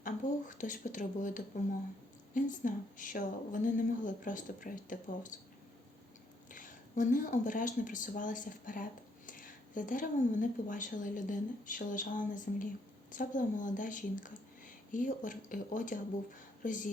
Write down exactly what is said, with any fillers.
Або хтось потребує допомоги. Він знав, що вони не могли просто пройти повз. Вони обережно просувалися вперед. За деревом вони побачили людину, що лежала на землі. Це була молода жінка. Її одяг був розірваний.